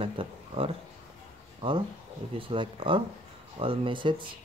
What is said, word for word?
selected or all. If you select all, all message